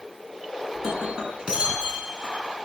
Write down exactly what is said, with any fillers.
(no speech)